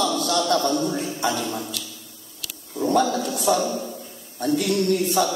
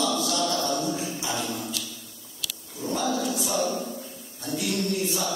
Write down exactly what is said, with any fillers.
Za tavan'olona any amanitra. Romanina toko faharoa andininy